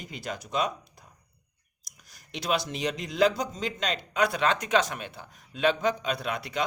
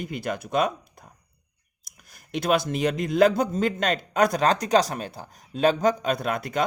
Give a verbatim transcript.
भी जा चुका था। इट वॉज नियरली लगभग मिडनाइट, अर्धरात्रि का समय था, लगभग अर्धरात्रि का